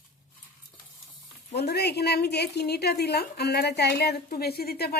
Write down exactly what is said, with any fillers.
বন্ধুরা এখানে আমি যে চিনিটা দিলাম আপনারা চাইলে আর একটু বেশি দিতে পারেন।